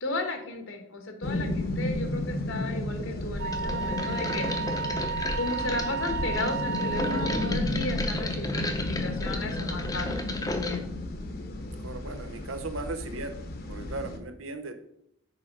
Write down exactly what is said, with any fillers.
Toda la gente, o sea, toda la gente yo creo que está igual que tú en ese momento de que como se la pasan pegados al teléfono todo el día, están recibiendo notificaciones o mandados. Ahora, bueno, en mi caso más recibieron, porque claro, a mí me piden de